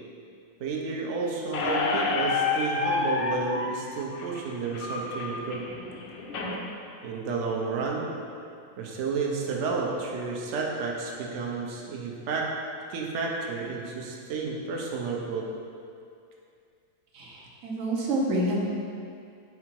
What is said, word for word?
Failure also helps people stay humble while still pushing themselves to improve. In the long run, resilience developed through setbacks becomes a fact, key factor in sustaining personal growth. I've also read